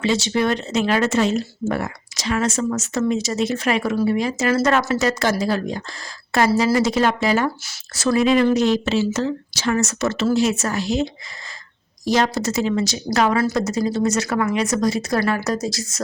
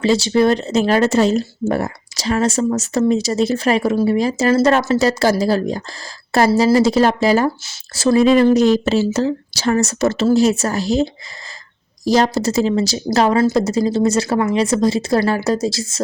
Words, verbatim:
आपल्या जिभेवर रेंगाळत राहील. बघा छान असं मस्त मिरच्या देखील फ्राय करून घेऊया. त्यानंतर आपण त्यात कांदे घालूया. कांद्यांना देखील आपल्याला सोनेरी रंग येईपर्यंत छान असं परतून घ्यायचं आहे. या पद्धतीने म्हणजे गावरान पद्धतीने तुम्ही जर का वांग्याचं भरीत करणार तर त्याची